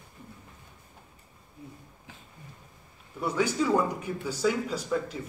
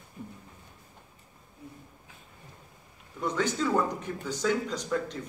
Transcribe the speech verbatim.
Because they still want to keep the same perspective